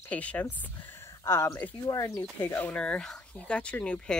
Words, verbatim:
patience. Um, if you are a new pig owner, you got your new pig